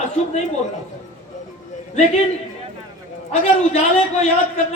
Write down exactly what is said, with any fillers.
शुभ नहीं बोलता, लेकिन अगर उजाले को याद करना